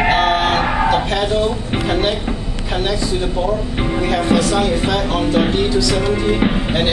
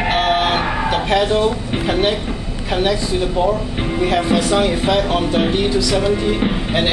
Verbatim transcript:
Uh, the pedal connect connects to the board. We have a sound effect on the D two seventy and